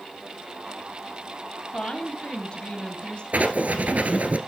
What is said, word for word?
Fine thing to be an enthusiast.